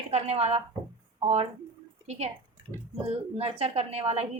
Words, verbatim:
करने वाला और ठीक है नर्चर करने वाला ही